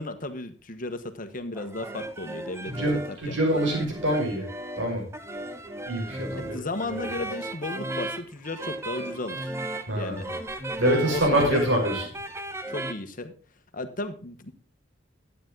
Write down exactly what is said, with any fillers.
tabii tüccara satarken biraz daha farklı oluyor devlete Tüccar, satarken. Tüccarın alışı bir tık daha mı iyi? Daha mı iyi bir fiyat alıyor? Zamanına göre değişir. Bolluk varsa tüccar çok daha ucuz alır. Ha. Yani. Devletin standart fiyatı var diyorsun. Çok iyiyse. Tabii